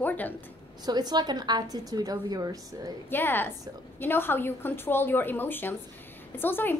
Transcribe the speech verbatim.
important. So it's like an attitude of yours. Uh, yeah, so you know how you control your emotions. It's also important